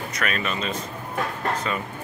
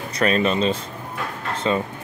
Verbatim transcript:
trained on this. So